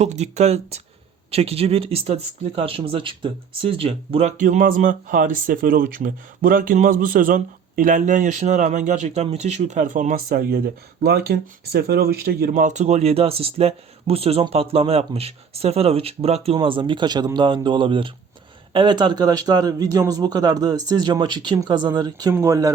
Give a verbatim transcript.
Çok dikkat çekici bir istatistikle karşımıza çıktı. Sizce Burak Yılmaz mı, Haris Seferovic mi? Burak Yılmaz bu sezon ilerleyen yaşına rağmen gerçekten müthiş bir performans sergiledi. Lakin Seferovic de yirmi altı gol yedi asistle bu sezon patlama yapmış. Seferovic Burak Yılmaz'dan birkaç adım daha önde olabilir. Evet arkadaşlar, videomuz bu kadardı. Sizce maçı kim kazanır, kim goller